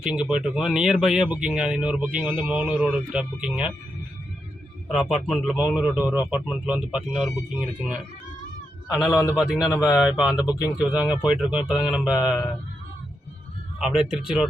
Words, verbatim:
Booking போயிட்டுருக்கோம். நியர்பையே புக்கிங்க. இன்னொரு booking வந்து மோகனூர் ரோடு கிட்ட புக்கிங்க. ஒரு அப்பார்ட்மெண்ட்டில் மோகனூர் ரோடு ஒரு அப்பார்ட்மெண்ட்டில் வந்து பார்த்திங்கன்னா ஒரு புக்கிங் இருக்குதுங்க. அதனால் வந்து பார்த்திங்கன்னா நம்ம இப்போ அந்த புக்கிங்க்கு தாங்க போயிட்டுருக்கோம். இப்போ தாங்க நம்ம அப்படியே திருச்சி ரோட்டில்